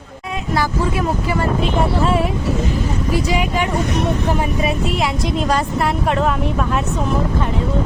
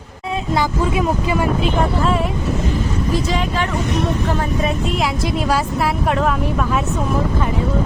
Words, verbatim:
नागपूर के मुख्यमंत्री का घर विजयगढ़ उपमुख्यमंत्री यांचे निवासस्थान कडो आम्ही बाहेर समोर खडे